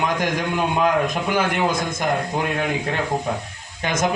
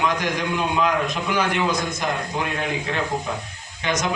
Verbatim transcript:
માથે જેમનો સપના જેવો સંસાર ધોરીવાળી કરે ફૂકા કે